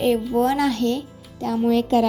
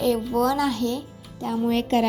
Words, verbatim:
ए one आहे, त्यामुळे करा